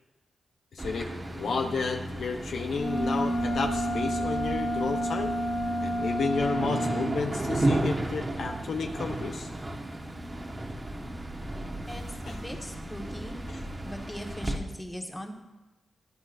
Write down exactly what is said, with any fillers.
So like, while the your training now adapts based on your dwell time and even your mouse movements to see if you're actually confused. It's a bit spooky, but the efficiency is on